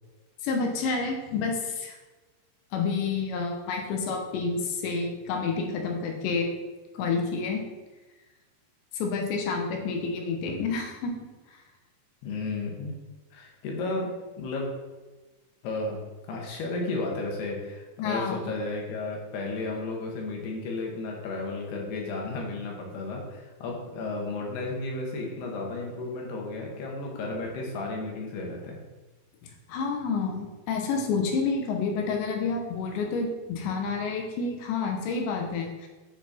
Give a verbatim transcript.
सब अच्छा है बस अभी माइक्रोसॉफ्ट टीम्स से का मीटिंग ख़त्म करके कॉल की है। सुबह से शाम तक मीटिंग ही मीटिंग। हम्म। ये तो मतलब अ, आश्चर्य की बात है वैसे। अगर सोचा हाँ। जाए क्या, पहले हम लोग वैसे मीटिंग के लिए इतना ट्रैवल करके जाना मिलना पड़ता था। अब मॉडर्नाइजेशन की वजह से इतना ज़्यादा इम्प्रूवमेंट हो गया है कि हम लोग घर बैठे सारी मीटिंग्स ले लेते हैं। हाँ, ऐसा सोचे नहीं कभी, बट अगर अभी आप बोल रहे हो तो ध्यान आ रहा है कि हाँ, सही बात है।